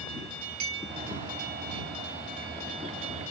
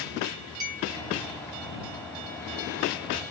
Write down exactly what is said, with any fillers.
(no speech)